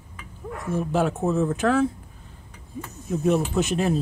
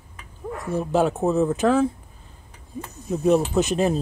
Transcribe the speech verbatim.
about a quarter of a turn, you'll be able to push it in.